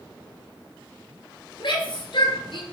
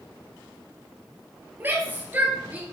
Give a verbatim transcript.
Mister